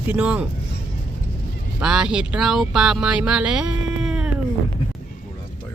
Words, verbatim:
พี่น้องปลาเห็ดเราปลาใหม่มาแล้ว